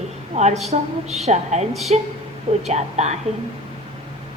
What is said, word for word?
और सब सहज हो जाता है।